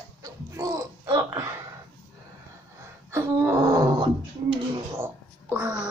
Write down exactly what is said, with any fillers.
Oh.